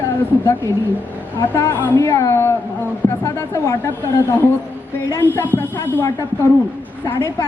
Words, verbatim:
सुद्धा केली। आता आम्ही प्रसादाचं वाटप करत आहोत। पेढ्यांचा प्रसाद वाटप करून साडेपाच